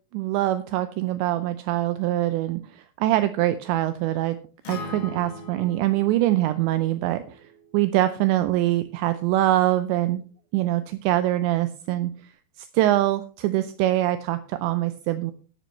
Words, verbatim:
love talking about my childhood, and I had a great childhood. I I couldn't ask for any. I mean, we didn't have money, but we definitely had love and, you know, togetherness, and still to this day I talk to all my siblings